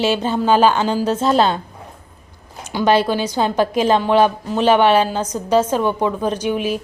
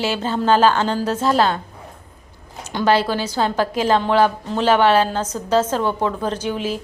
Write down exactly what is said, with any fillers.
ब्राह्मणाला आनंद झाला. बायकोने स्वयंपाक केला. मुळा मुलाबाळांना सुद्धा सर्व पोटभर जेवली.